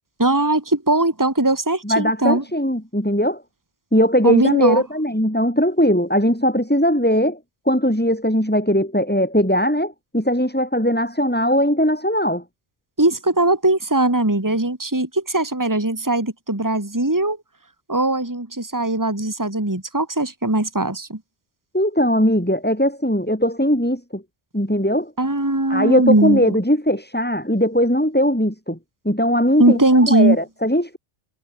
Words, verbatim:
Ai, que bom então que deu Vai certinho dar então. certinho, entendeu? E eu peguei Combinou. janeiro também, então tranquilo. A gente só precisa ver quantos dias que a gente vai querer pe eh, pegar, né, e se a gente vai fazer nacional ou internacional. Isso que eu estava pensando, amiga, a gente que que você acha melhor, a gente sair daqui do Brasil ou a gente sair lá dos Estados Unidos? Qual que você acha que é mais fácil? Então, amiga, é que assim, eu tô sem visto, entendeu? Aí Ah, eu tô com medo de fechar e depois não ter o visto. Então a minha intenção entendi. era, se a gente